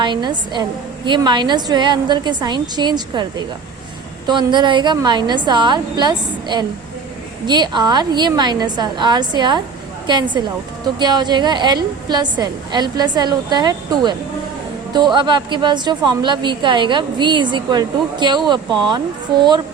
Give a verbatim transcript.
Minus L, ये minus जो है अंदर के साइन चेंज कर देगा, तो अंदर आएगा माइनस आर प्लस एल, ये आर ये माइनस आर, आर से आर कैंसिल आउट, तो क्या हो जाएगा L plus L, L plus L होता है टू एल। तो अब आपके पास जो फॉर्मूला वी का आएगा, we is equal to Q upon four